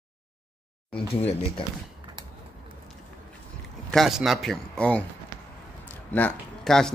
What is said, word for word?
Until we make cash napping. Oh, now cash.